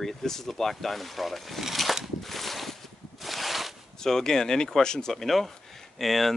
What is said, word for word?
This is the Black Diamond product. So again, any questions, let me know. And